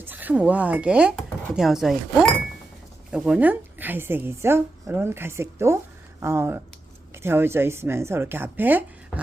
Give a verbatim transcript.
참 우아하게 되어져 있고, 요거는 갈색이죠. 이런 갈색도 어, 되어져 있으면서 이렇게 앞에